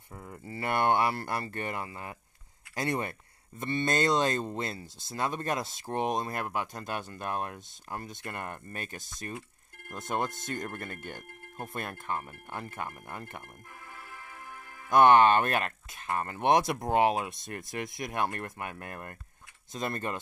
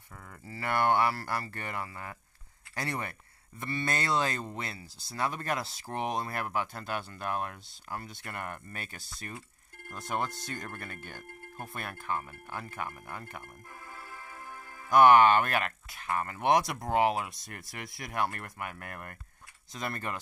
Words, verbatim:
for... No, I'm, I'm good on that. Anyway, the melee wins. So now that we got a scroll and we have about ten thousand dollars, I'm just gonna make a suit. So what suit are we gonna get? Hopefully uncommon. Uncommon. Uncommon. Ah, oh, we got a common. Well, it's a brawler suit, so it should help me with my melee. So then we go to